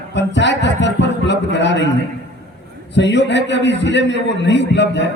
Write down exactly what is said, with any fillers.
पंचायत स्तर पर उपलब्ध करा रही है। संयोग है कि अभी जिले में वो नहीं उपलब्ध है।